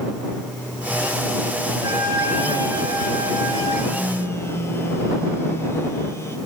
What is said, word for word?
(no speech)